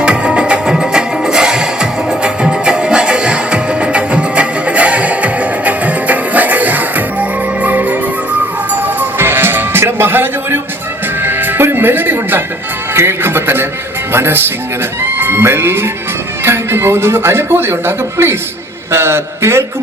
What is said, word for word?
മഹാരാജ ഒരു ഒരു മെലഡി ഉണ്ടാക്കും, കേൾക്കുമ്പോ തന്നെ മനസ്സിങ്ങനെ മെൽറ്റായിട്ട് പോകുന്നൊരു അനുഭൂതി ഉണ്ടാക്കും. പ്ലീസ് കേൾക്കും.